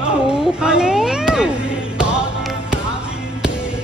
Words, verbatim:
โอ้พอแล้ว